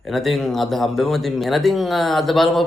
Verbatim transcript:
එහෙනම් ඉතින් අද හම්බෙමු. ඉතින් එහෙනම් ඉතින් අද බලමු